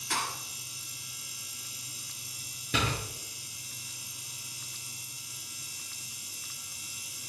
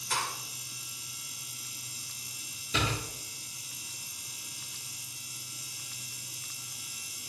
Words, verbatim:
(no speech)